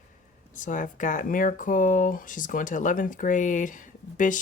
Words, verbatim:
So I've got Miracle, she's going to eleventh grade, Bishop,